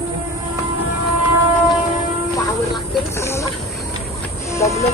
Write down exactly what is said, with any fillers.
Power lagi sana lah.